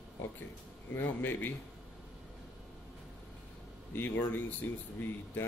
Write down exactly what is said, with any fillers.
Okay, well, maybe. E-learning seems to be down.